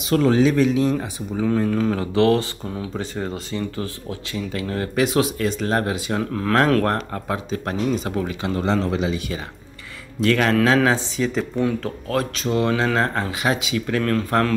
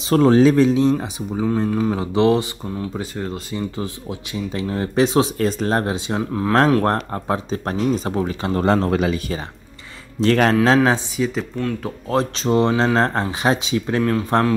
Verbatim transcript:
Solo Levelin a su volumen número dos con un precio de doscientos ochenta y nueve pesos. Es la versión manga. Aparte, Panini está publicando la novela ligera. Llega Nana siete punto ocho, Nana Anhachi Premium Fan